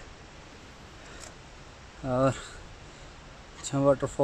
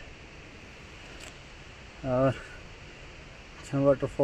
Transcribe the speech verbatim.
और अच्छा वाटरफॉल